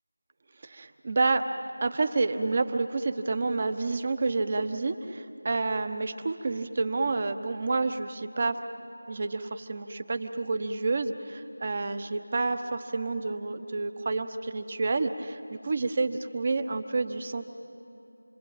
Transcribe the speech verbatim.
Bah, après c'est là pour le coup, c'est totalement ma vision que j'ai de la vie, heu, mais je trouve que justement, heu, bon moi je suis pas f j'allais dire forcément, je suis pas du tout religieuse, heu, j'ai pas forcément de re de croyances spirituelles. Du coup, j'essaye de trouver un peu du sens